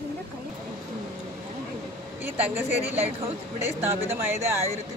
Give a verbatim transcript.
ഈ Thangassery light house ഇവിടെ സ്ഥാപിതമായത് ആയിരത്തി